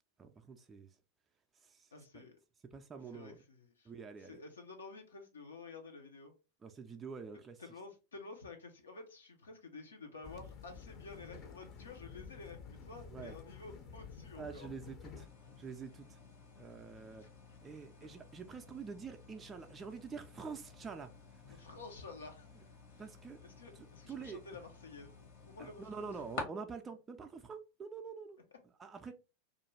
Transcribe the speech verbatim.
Alors, par contre, c'est Ah, c'est pas, c'est c'est pas ça mon c'est vrai nom. que c'est. Oui, allez, allez. c'est- Ça me donne envie presque de re-regarder la vidéo. Alors, cette vidéo, elle est un Te- classique. Tellement, tellement c'est un classique. En fait, je suis presque déçu de pas avoir assez bien les règles. Moi, tu vois, je les ai les règles FIFA, mais Ouais. un niveau au-dessus Ah, je encore. les ai toutes. Je les ai toutes. Euh, et et j'ai j'ai presque envie de dire Inch'Allah. J'ai envie de dire France Inch'Allah. Franchement. Parce que Est-ce que, t- est-ce que tous tu peux les. chanter la Marseillaise? Au moins Ah, le non, non, non, refrain. non, on n'a pas le temps. Même pas le refrain. Non, non, non, non, non. Ah, après.